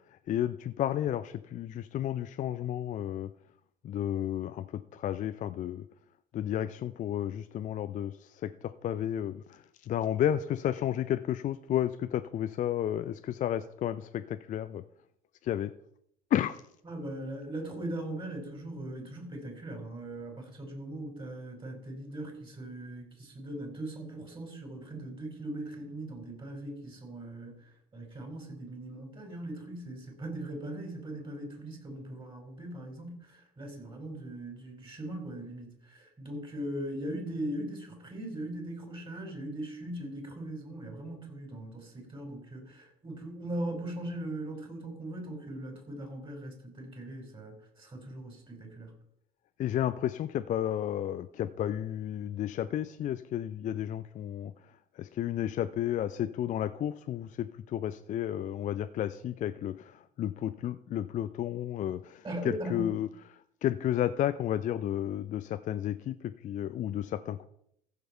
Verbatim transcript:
Et heu, tu parlais, alors je sais plus, justement du changement, heu, de un peu de trajet, enfin de de direction pour, heu, justement lors de ce secteur pavé, heu, d'Arenberg. Est-ce que ça a changé quelque chose, toi? Est-ce que tu as trouvé ça, heu est-ce que ça reste quand même spectaculaire, heu, ce qu'il y avait? Ah bah, la la trouée d'Arenberg est toujours, heu, est toujours spectaculaire, hein, heu, à partir du moment où tu as tu as tes leaders qui se qui se donnent à deux cents sur, heu, près de deux kilomètres et demi dans des pavés qui sont, heu, bah, clairement, c'est des mini montagnes, hein, les trucs, c'est c'est pas des vrais pavés, c'est pas des pavés tout lisses comme on peut voir à Roubaix, par exemple. Là, c'est vraiment de du du chemin, quoi, limite. Donc, heu, il y a eu des il y a eu des surprises, il y a eu des décrochages, il y a eu des chutes, il y a eu des crevaisons, il y a vraiment tout eu dans dans ce secteur. Donc, heu, on peut on aura beau changer le l'entrée autant qu'on veut, tant que la trouée d'Arenberg reste telle qu'elle est, ça ça sera toujours aussi spectaculaire. Et j'ai l'impression qu'il y a pas qu'il y a pas eu d'échappée, si? Est-ce qu'il y a il y a des gens qui ont est-ce qu'il y a eu une échappée assez tôt dans la course ou c'est plutôt resté, heu, on va dire classique avec le le potel le peloton, heu, quelques quelques attaques, on va dire, de de certaines équipes et puis, heu ou de certains coups?